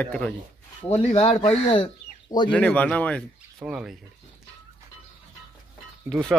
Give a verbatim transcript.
करो जी ओली वैट पाई है ओ नहीं नहीं वाना में सोना लई दूसरा